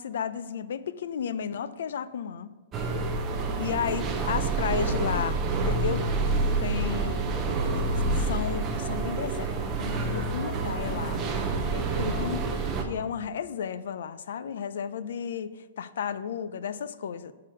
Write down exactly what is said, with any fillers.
cidadezinha bem pequenininha, menor do que Jacumã. E aí as praias de lá, eu tenho, são, são uma praia lá, que é uma reserva lá, sabe? Reserva de tartaruga, dessas coisas.